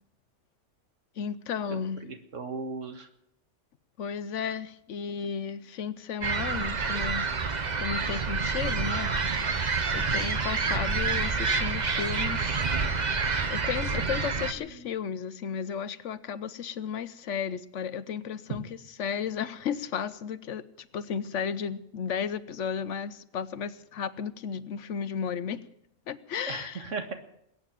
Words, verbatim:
Fico Então, preguiçoso. pois é, e fim de semana, como eu comentei contigo, né? Eu tenho passado assistindo filmes. Eu, tenho, eu tento assistir filmes, assim, mas eu acho que eu acabo assistindo mais séries. pare- Eu tenho a impressão que séries é mais fácil do que, tipo assim, série de dez episódios é mais, passa mais rápido que de- um filme de uma hora e meia.